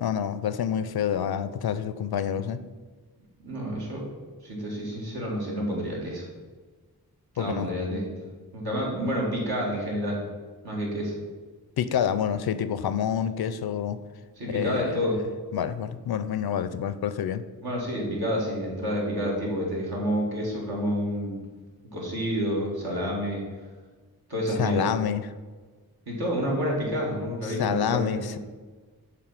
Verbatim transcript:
No, no, me parece muy feo a tratar así a sus compañeros, ¿eh? No, yo, si te soy sincero, no sé, no pondría queso. ¿Por qué No, pondría no? listo. Nunca más. Bueno, picada en general, más que queso. Picada, bueno, sí, tipo jamón, queso. Sí, picada de todo. eh, Vale, vale. Bueno, venga, vale, te parece parece bien. Bueno, sí, picada, sí, de entrada de picada tipo que tenés jamón, queso, jamón cocido, salame, todas esas mierdas. Salame, Y todo, una buena picada, ¿no? Nunca viste una sola. salames.